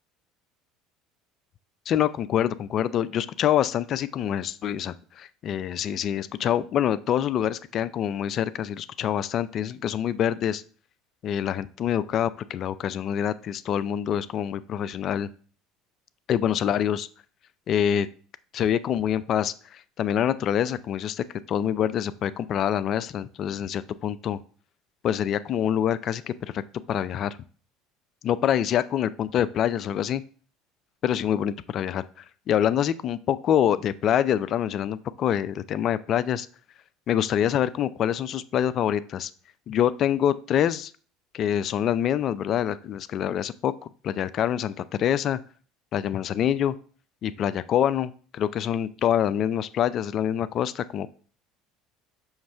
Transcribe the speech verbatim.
Sí, no, concuerdo, concuerdo. Yo he escuchado bastante así como es Suiza. Eh, sí, sí, he escuchado, bueno, de todos esos lugares que quedan como muy cerca, sí lo he escuchado bastante. Dicen que son muy verdes, eh, la gente muy educada porque la educación es gratis, todo el mundo es como muy profesional, hay buenos salarios, eh, se vive como muy en paz. También la naturaleza, como dice usted, que todo es muy verde, se puede comparar a la nuestra, entonces en cierto punto, pues sería como un lugar casi que perfecto para viajar. No paradisíaco en el punto de playas o algo así, pero sí muy bonito para viajar. Y hablando así como un poco de playas, ¿verdad? Mencionando un poco de- del tema de playas, me gustaría saber como cuáles son sus playas favoritas. Yo tengo tres que son las mismas, ¿verdad? La- Las que le hablé hace poco, Playa del Carmen, Santa Teresa, Playa Manzanillo y Playa Cóbano. Creo que son todas las mismas playas, es la misma costa, como